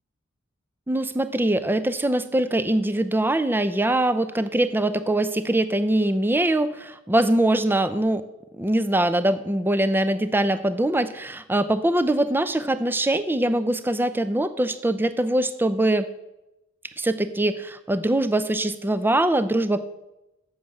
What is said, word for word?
Ну, смотри, это всё настолько индивидуально. Я вот конкретного такого секрета не имею. Возможно, ну, не знаю, надо, м, более, наверно, детально подумать. А, по поводу вот наших отношений я могу сказать одно: то, что для того, чтобы всё-таки, э, дружба существовала, дружба